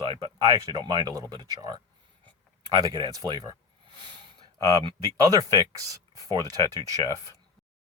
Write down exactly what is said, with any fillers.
side, but I actually don't mind a little bit of char. I think it adds flavor. Um, the other fix for the Tattooed Chef